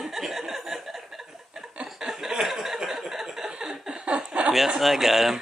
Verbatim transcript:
Yep, I got him.